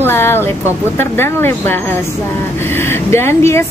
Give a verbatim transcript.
lab komputer dan lab bahasa. Dan dia